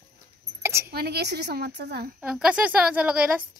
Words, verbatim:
मैले यसरी समात्छ त कसरी समात्छ लगाइलास्